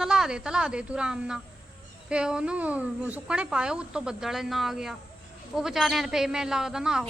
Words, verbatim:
ਧਲਾ ਦੇ ਧਲਾ ਦੇ ਤੂੰ ਆਰਾਮ ਨਾਲ। ਫਿਰ ਉਹਨੂੰ ਸੁੱਕਣੇ ਪਾਇਆ, ਉੱਤੋਂ ਬੱਦਲ ਇੰਨਾ ਆ ਗਿਆ, ਉਹ ਵਿਚਾਰਿਆਂ ਨੇ ਫੇਰ ਮੈਨੂੰ ਲੱਗਦਾ ਨਾ ਉਹ